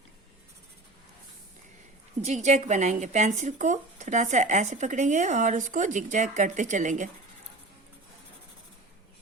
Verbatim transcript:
Zigzag बनाएंगे। Pencil को थोड़ा सा ऐसे पकड़ेंगे और उसको जिगजैग करते चलेंगे।